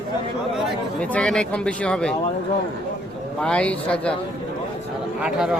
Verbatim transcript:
বেচাকেনাই কম বেশি হবে। বাইশ হাজার আঠারো